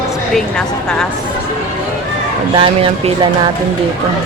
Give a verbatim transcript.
spring nasa taas. Ang dami ng pila natin dito.